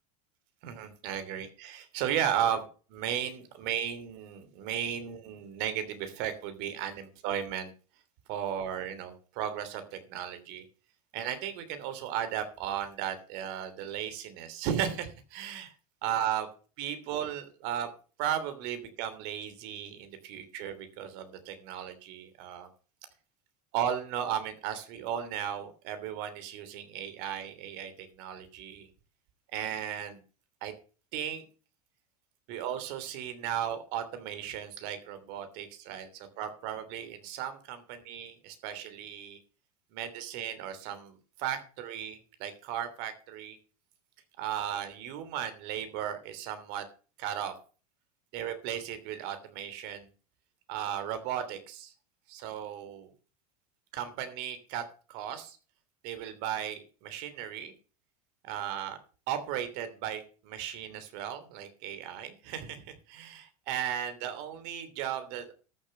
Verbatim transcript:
Mhm, I agree. So yeah, uh, main main main negative effect would be unemployment for you know progress of technology, and I think we can also add up on that uh, the laziness. uh, People uh, probably become lazy in the future because of the technology. Uh, all know, I mean, as we all know, everyone is using A I, A I technology, and I think we also see now automations like robotics, right? So pro- probably in some company, especially medicine or some factory like car factory, uh, human labor is somewhat cut off. They replace it with automation, uh, robotics. So company cut costs. They will buy machinery uh, operated by machine as well, like A I. And the only job that